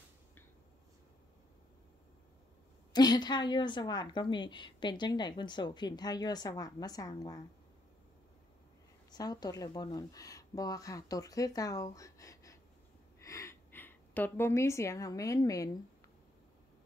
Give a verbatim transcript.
ถ้ายั่วสวรรค์ก็มีเป็นจังได๋คุณโสภินถ้ายั่วสวรรค์มาสร้างว่าเศร้าตดหรือบ่นนบ่ค่ะตดคือเก่าตดบ่มีเสียงหังเหม็น